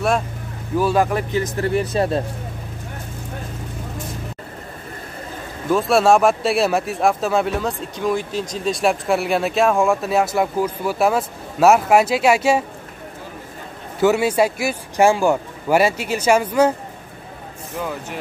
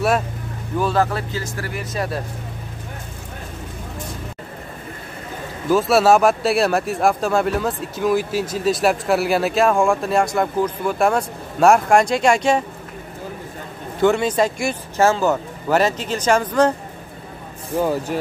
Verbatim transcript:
yo'lda qilib kelishtirib berishadi. Do'stlar, navbatdagi Matiz avtomobilimiz ikki ming o'n yettinchi yilda ishlab chiqarilgan ekan. Holatini yaxshilab ko'rsatib o'tamiz. Narx qancha ekan aka? to'rt ming sakkiz yuz kam bor. Variantga kelishamizmi? Yo'q,